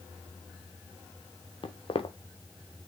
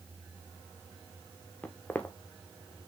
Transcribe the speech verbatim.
(no speech)